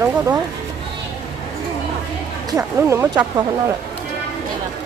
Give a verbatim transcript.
Không có đó. Dạ, nó nằm ở chập rồi nó lại.